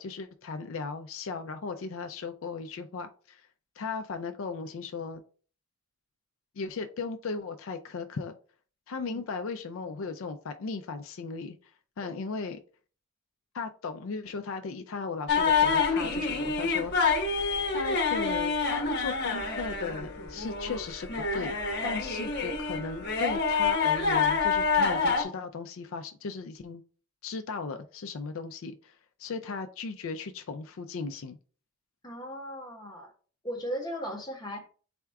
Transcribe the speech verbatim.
就是谈聊笑。然后我记得他说过一句话，他反而跟我母亲说，有些不用对我太苛刻。他明白为什么我会有这种反逆反心理，嗯，因为他懂，就是说他的一他我老师的朋友，他就是说，他说他的他们做功课的是确实是不对，但是有可能对他而言，就是他已经知道东西发生，就是已经知道了是什么东西，所以他拒绝去重复进行。哦，我觉得这个老师还